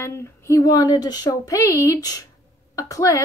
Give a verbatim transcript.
And he wanted to show Paige a clip